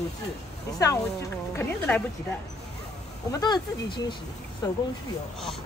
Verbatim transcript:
处置，一上午就肯定是来不及的。我们都是自己清洗，手工去油啊。